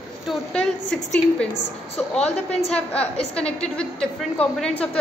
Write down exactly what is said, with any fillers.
total sixteen pins. So all the pins have uh, is connected with different components of the